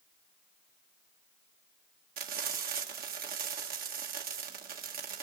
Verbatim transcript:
(no speech)